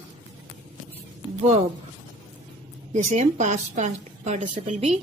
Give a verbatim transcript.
verb. जैसे हम past participle भी